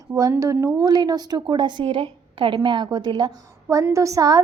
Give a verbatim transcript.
ಒಂದು ನೂಲಿನಷ್ಟು ಕೂಡ ಸೀರೆ ಕಡಿಮೆ ಆಗೋದಿಲ್ಲ. ಒಂದು ಸಾವಿರ